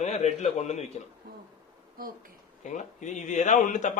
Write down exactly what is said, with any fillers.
ரெட்ல கொண்டு வந்து வைக்கணும். ஓகே, ஓகேங்களா? இது இது ஏதாவது ஒண்ணு தப்பா